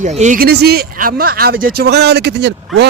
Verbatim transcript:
Eegni si amma jechuun kana walitti hin jiru.